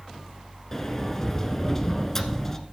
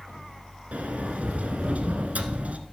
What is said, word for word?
(no speech)